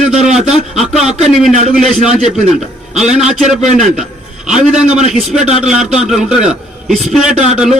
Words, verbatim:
తర్వాత అక్క అక్క నీ వీడిని అడుగులు వేసినావు అని చెప్పిందంట. అలా ఆశ్చర్యపోయిందంట. ఆ విధంగా మనకి ఇస్పేట్ ఆటలు ఆడుతూ ఉంటారు కదా, ఇస్పేట్ ఆటలు